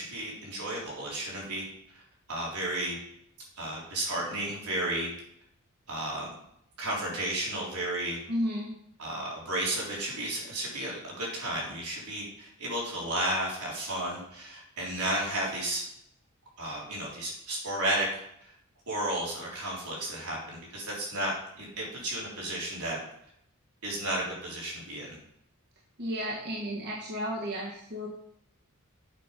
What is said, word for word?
should be enjoyable. It shouldn't be uh, very uh, disheartening, very uh, confrontational, very Mhm. uh, abrasive. It should be it should be a, a good time. You should be able to laugh, have fun, and not have these uh, you know these sporadic quarrels or conflicts that happen because that's not it, it puts you in a position that is not a good position to be in. Yeah, and in actuality, I feel